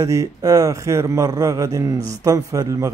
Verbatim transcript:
هذه آخر مرة غادي نصطم في هذا المغرب.